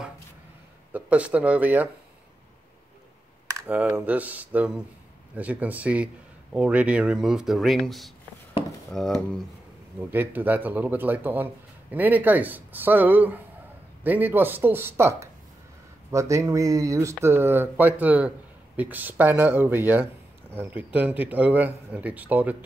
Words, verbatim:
the piston over here. Uh, this, the, as you can see, already removed the rings. Um, we'll get to that a little bit later on. In any case, so then it was still stuck, but then we used uh, quite a big spanner over here, and we turned it over and it started